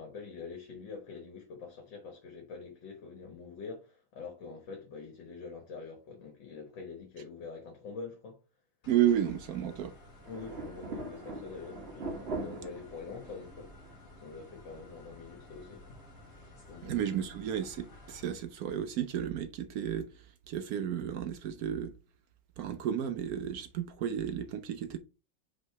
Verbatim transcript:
me rappelle, il est allé chez lui, après il a dit oui, je peux pas ressortir parce que j'ai pas les clés, il faut venir m'ouvrir, alors qu'en fait, bah, il était déjà à l'intérieur, quoi. Donc il, après, il a dit qu'il avait ouvert avec un trombone, je crois. Oui, oui, non, mais c'est un menteur. Oui, oui, ça, ça, ça, mais je me souviens, et c'est à cette soirée aussi, qu'il y a le mec qui, était, qui a fait le, un espèce de... Pas un coma, mais euh, je sais plus pourquoi il y a les pompiers qui étaient